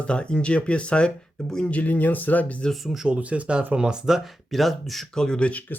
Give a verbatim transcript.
daha ince yapıya sahip ve bu inceliğin yanı sıra bizlere sunmuş olduğu ses performansı da biraz düşük kalıyordu açıkçası.